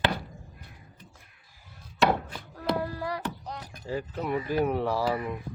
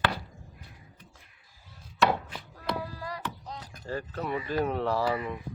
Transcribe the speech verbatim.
ਇੱਕ ਮੁੱਢੀ ਮਿਲਾ ਨੂੰ